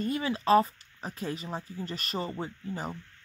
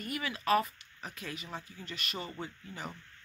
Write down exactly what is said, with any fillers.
Even off occasion, like you can just show it with, you know,